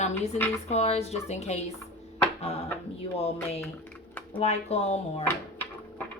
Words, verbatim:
I'm using these cards just in case um, you all may like them or